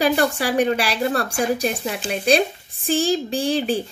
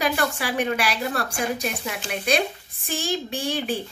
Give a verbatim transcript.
tenth ఒకసారి మీరు diagram observe చేసినట్లయితే సిబిడి